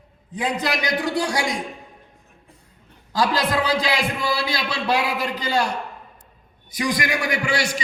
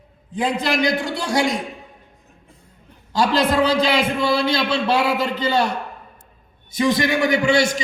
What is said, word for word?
यांच्या नेतृत्वाखाली आपल्या सर्वांच्या आशीर्वादाने आपण बारा तारखेला शिवसेनेमध्ये प्रवेश केला।